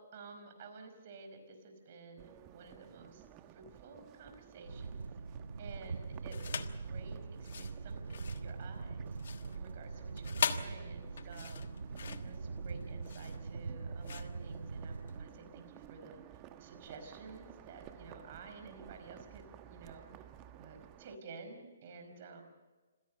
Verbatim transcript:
Um, I want to say that this has been one of the most fruitful conversations, and it was a great experience. Some of it through your eyes in regards to what you experienced. Um, you know, some great insight to a lot of things, and I want to say thank you for the suggestions that you know I and anybody else could you know uh, take in, and um,